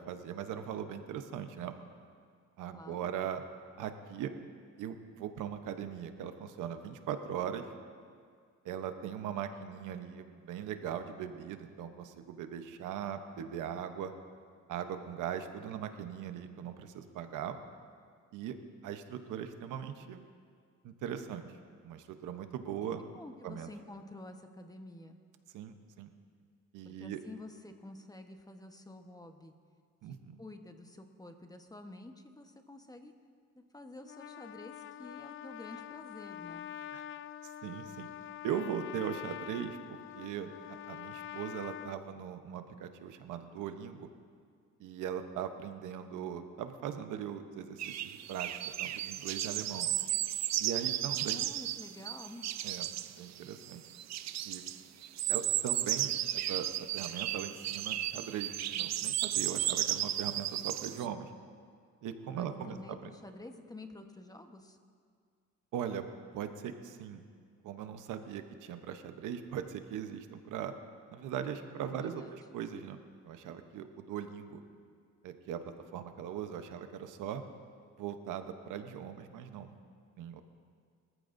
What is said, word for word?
fazia, mas era um valor bem interessante, né. Uau. Agora, aqui eu vou para uma academia que ela funciona vinte e quatro horas, ela tem uma maquininha ali bem legal de bebida, então eu consigo beber chá, beber água, água com gás, tudo na maquininha ali que eu não preciso pagar. E a estrutura é extremamente interessante, uma estrutura muito Que boa, bom que você equipamentos. encontrou essa academia, Sim, sim. porque assim E você consegue fazer o seu hobby, que uhum, cuida do seu corpo e da sua mente, e você consegue fazer o seu xadrez, que é o teu grande prazer, né. sim, sim. Eu voltei ao xadrez porque a a minha esposa ela estava no num aplicativo chamado Duolingo, e ela está aprendendo estava fazendo ali os exercícios de prática, tanto de inglês e alemão. E aí também Olha, que legal. é, bem interessante. E ela também, essa essa ferramenta, ela ensina xadrez. Não, nem sabia, eu achava que era uma ferramenta só para idiomas. E como ela Mas começou a também para o aprender, xadrez e também para outros jogos? olha, pode ser que sim. Como eu não sabia que tinha para xadrez, pode ser que existam para, na verdade, acho que para várias outras Verdade. coisas, né. Eu achava que o Duolingo, eh, que é a plataforma que ela usa, eu achava que era só voltada para idiomas, mas não, tem outro.